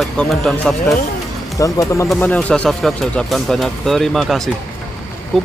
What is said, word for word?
komen dan subscribe. Dan buat teman-teman yang sudah subscribe, saya ucapkan banyak terima kasih.